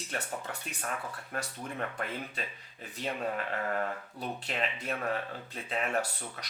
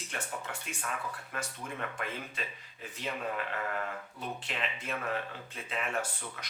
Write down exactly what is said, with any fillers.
taisyklės paprastai sako, kad mes turime paimti vieną lauke, vieną plytelę su kažkokiu